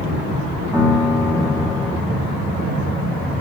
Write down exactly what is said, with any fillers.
(no speech)